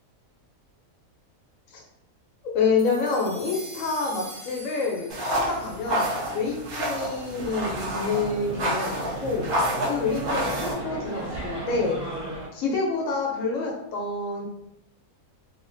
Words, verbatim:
왜냐면 인스타 맛집을 찾아가면 웨이팅이 있는 경우가 많고 그 웨이팅을 찾고 들어갔는데 기대보다 별로였던